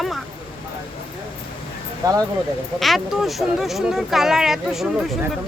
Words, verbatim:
এত সুন্দর সুন্দর কালার, এত সুন্দর সুন্দর